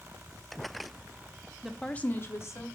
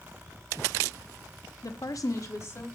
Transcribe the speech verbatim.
The parsonage was so